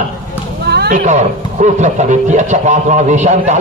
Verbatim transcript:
एक और खूबसूरत सा व्यक्ति, अच्छा पास वहां